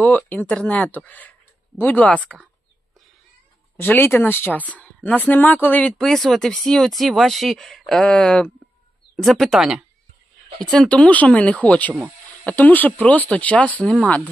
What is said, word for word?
до інтернету. Будь ласка, жалійте наш час. Нас нема коли відписувати всі оці ваші е, запитання. І це не тому, що ми не хочемо, а тому, що просто часу нема.